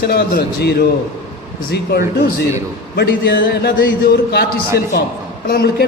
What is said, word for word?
என்ன வந்துடும் zero is equal to zero. But இது என்னது, இது ஒரு கார்ட்டீசியன் ஃபார்ம். ஆனால் நம்மளுக்கு